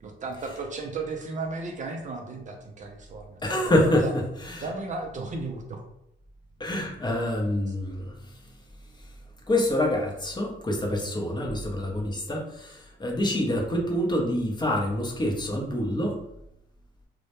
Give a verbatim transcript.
l'ottanta per cento dei film americani sono ambientati in California. Dammi un altro aiuto. Um, questo ragazzo, questa persona, questo protagonista, eh, decide a quel punto di fare uno scherzo al bullo